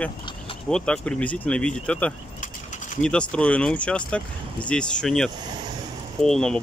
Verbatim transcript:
Вот так приблизительно видеть. Это недостроенный участок. Здесь еще нет полного